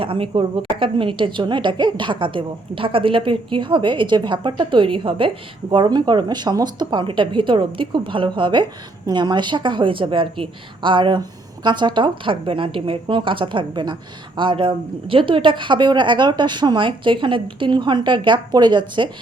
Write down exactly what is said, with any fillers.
আমি করব এক আধ মিনিটের জন্য এটাকে ঢাকা দেব। ঢাকা দিলে কি হবে, এই যে ভ্যাপারটা তৈরি হবে গরমে গরমে সমস্ত পাউরুটিটা ভেতর অবধি খুব ভালোভাবে মানে শাঁকা হয়ে যাবে আর কি, আর কাঁচাটাও থাকবে না, ডিমের কোনো কাঁচা থাকবে না। আর যেহেতু এটা খাবে ওরা এগারোটার সময়, তো এখানে দু তিন ঘন্টার গ্যাপ পড়ে যাচ্ছে,